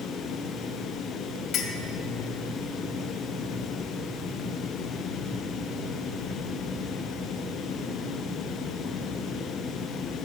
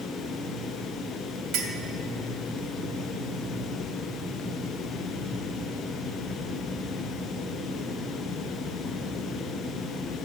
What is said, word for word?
(no speech)